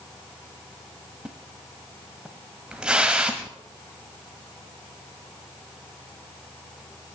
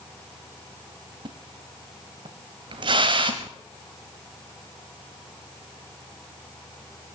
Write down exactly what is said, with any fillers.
(no speech)